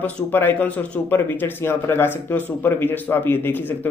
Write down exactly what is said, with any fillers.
पर super icons और super widgets यहाँ पर लगा सकते हो। सुपर विजेट्स तो आप ये देख ही सकते हो